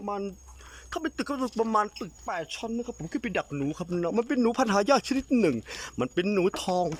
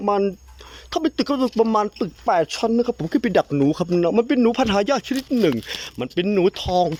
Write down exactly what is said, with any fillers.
มันถ้าเป็นตึกก็ประมาณตึกแปดชั้นนะครับผมขึ้นไปดักหนูครับน้องมันเป็นหนูพันธุ์หายากชนิดหนึ่งมันเป็นหนูทอง